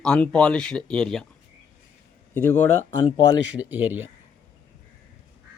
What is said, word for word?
Unpolished area, ఇది కూడా unpolished area.